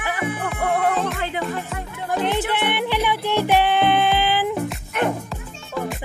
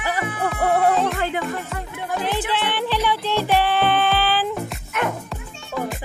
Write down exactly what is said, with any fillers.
Oh, oh, oh, hi, hi, hi. Jaden, hello, Jaden.